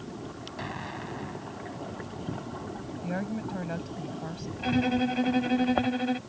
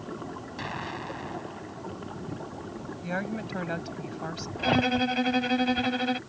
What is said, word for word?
The argument turned out to be farcical.